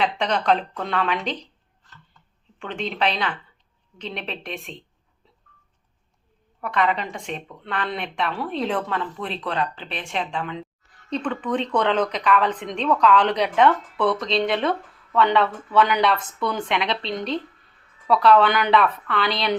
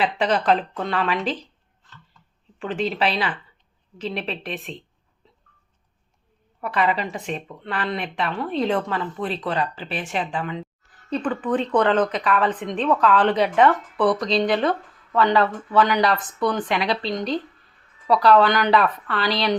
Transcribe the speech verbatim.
మెత్తగా కలుపుకున్నామండి. ఇప్పుడు దీనిపైన గిన్నె పెట్టేసి ఒక అరగంట సేపు నాననిద్దాము. ఈలోపు మనం పూరీ కూర ప్రిపేర్ చేద్దామండి. ఇప్పుడు పూరీ కూరలోకి కావాల్సింది ఒక ఆలుగడ్డ, పోపు గింజలు, one one and half spoon శనగపిండి, ఒక వన్ అండ్ హాఫ్ ఆనియన్